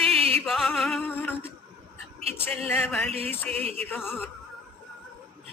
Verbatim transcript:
செய்வான், தப்பி செல்ல வழி செய்வான்.